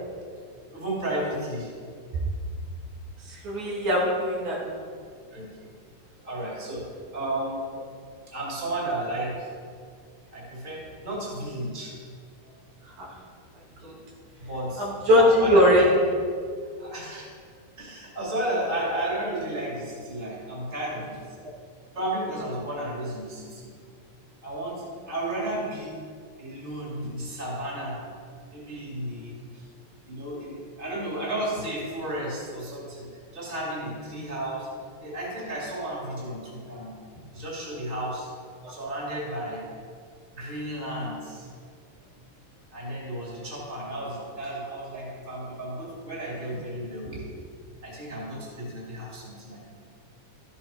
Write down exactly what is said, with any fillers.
Even privately. Really, I'm doing that. Okay. Alright, so um I'm someone that like I prefer not village, Ah, my God. but I'm judging you already. I'm someone that I, I don't really like the city. Like I'm tired of it. Probably because I was born and raised in the city. I want I would rather be alone in the savannah, maybe in the, you know, in, I don't know, I don't want to say forest or something. Just having a tree house. Eh, I think I saw one video on Twitter. It just showed the house surrounded by green lands, and then there was a chopper. I was that I was like, if I'm if I'm going to, when I get very very, I think I'm going to definitely have something like that.